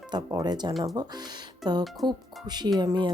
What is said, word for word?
তারপরে জানাবো। তো খুব খুশি আমি